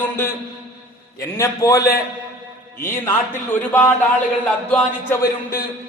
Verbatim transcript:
എന്നെ പോലെ ഈ നാട്ടിൽ ഒരുപാട് ആളുകൾ അധ്വാനിച്ചവരുണ്ട്.